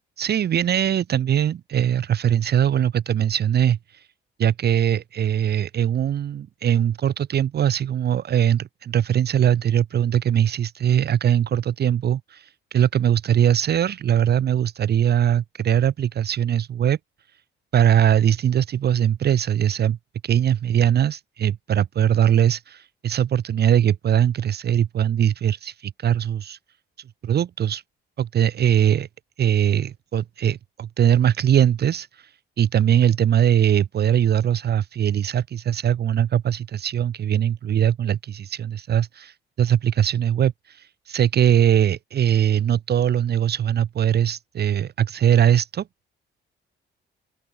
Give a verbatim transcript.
Sí, viene también eh, referenciado con lo que te mencioné, ya que eh, en un en corto tiempo, así como eh, en, en referencia a la anterior pregunta que me hiciste, acá en corto tiempo, ¿qué es lo que me gustaría hacer? La verdad me gustaría crear aplicaciones web para distintos tipos de empresas, ya sean pequeñas, medianas, eh, para poder darles esa oportunidad de que puedan crecer y puedan diversificar sus, sus productos, obte- eh, eh, o- eh, obtener más clientes y también el tema de poder ayudarlos a fidelizar, quizás sea como una capacitación que viene incluida con la adquisición de estas, de estas aplicaciones web. Sé que eh, no todos los negocios van a poder este, acceder a esto,